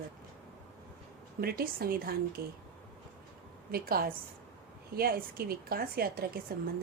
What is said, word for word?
British संविधान के विकास या इसकी विकास यात्रा के संबंध